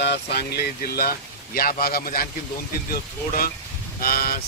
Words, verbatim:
सांगली जिल्हा या भागामध्ये आणखी दोन तीन दिवस थोडं